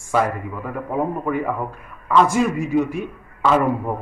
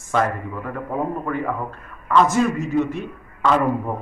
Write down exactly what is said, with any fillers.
চাই থাকিব। তাতে পলম নকৰি আহক আজিৰ ভিডিঅ'টি আৰম্ভ